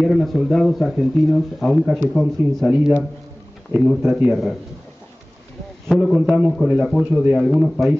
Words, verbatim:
Enviaron a soldados argentinos a un callejón sin salida en nuestra tierra. Solo contamos con el apoyo de algunos países